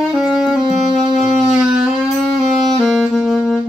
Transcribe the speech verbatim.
(no speech)